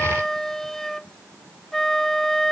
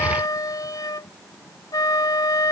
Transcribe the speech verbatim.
(no speech)